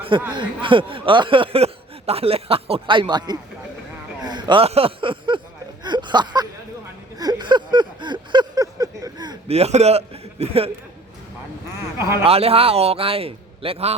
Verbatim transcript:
ตันเลยเอาได้ไหมเดี๋ยวเด้อเดี๋ยวอ่าเลขห้าออกไงเลขห้า